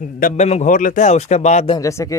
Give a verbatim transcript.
डब्बे में घोर लेते हैं। उसके बाद जैसे कि